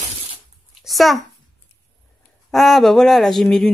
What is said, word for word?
Ça. Ah bah voilà, là j'ai mes lunettes.